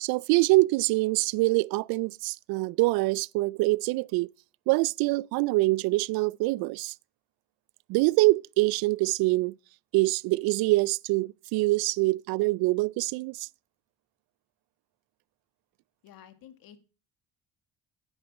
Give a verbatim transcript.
So fusion cuisines really opens uh, doors for creativity while still honoring traditional flavors. Do you think Asian cuisine is the easiest to fuse with other global cuisines? Yeah, I think A-